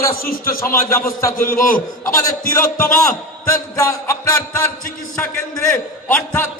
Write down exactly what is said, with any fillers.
সুষ্ঠু সমাজ ব্যবস্থা তুলব। আমাদের তিলোত্তমা আপনার তার চিকিৎসা কেন্দ্রে অর্থাৎ